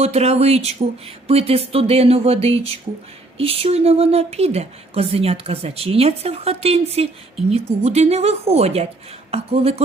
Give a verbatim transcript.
травичку, пити студену водичку. І щойно вона піде, козенятка зачиняться в хатинці і нікуди не виходять. А коли